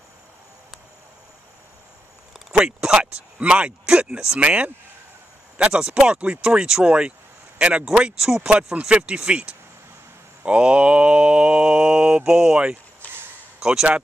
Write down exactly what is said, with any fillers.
Great putt. My goodness, man. That's a sparkly three, Troy. And a great two putt from fifty feet. Oh, boy. Coach had